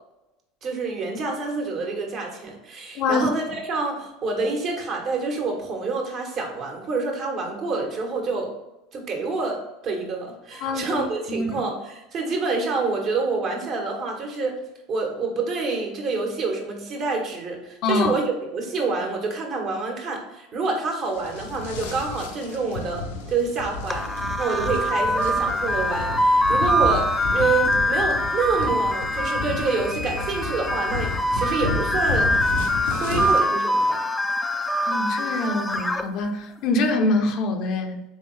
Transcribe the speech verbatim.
就是原价三四折的这个价钱，然后再加上我的一些卡带，就是我朋友他想玩，或者说他玩过了之后就就给我的一个这样的情况，所以基本上我觉得我玩起来的话，就是我我不对这个游戏有什么期待值，就是我有游戏玩，我就看看玩玩看，如果它好玩的话，那就刚好正中我的这个下怀，那我就可以开心的享受的玩。如果我嗯没有那么就是对这个游戏感兴趣的话，那其实也不算亏或者是什么吧。哦，这样子，好吧，你这个还蛮好的哎。